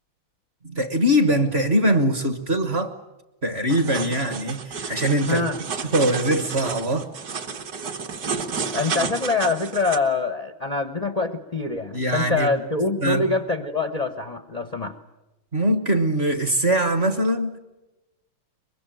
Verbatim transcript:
تقريبا تقريبا وصلت لها تقريبا يعني، عشان انت ها. فوازير صعبة. انت شكلك على فكرة، انا اديتك وقت كتير يعني، فانت يعني تقول تقول استنى، اجابتك دلوقتي لو سمحت لو سمحت. ممكن الساعة مثلا.